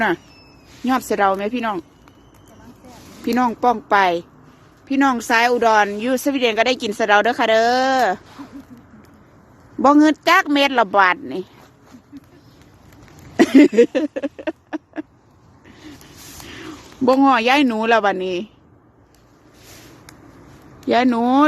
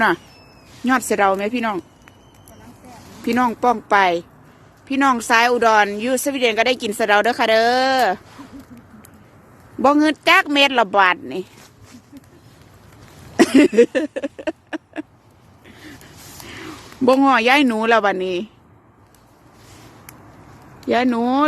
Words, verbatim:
น่ะยอดเสดาไหมพี่น้องพี่น้องป้องไปพี่น้องสายอุดรอยู่สวีเดนก็ได้กินสะเดาเด้อค่ะเด้อบ่เงินจักเม็ดละบาทนี่ บ่งอย้ายหนูแล้วบัดนี้ย้ายหนู